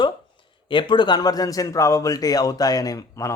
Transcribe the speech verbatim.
ఎప్పుడు convergence in probability అవుతాయని మనం